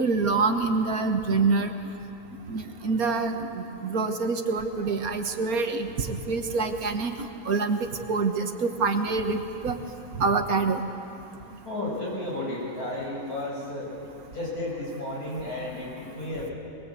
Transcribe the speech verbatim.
long in the genre in the grocery store today. I swear it feels like an Olympic sport just to find a rip avocado. Oh, tell me about it. I was uh, just there this morning and it took me a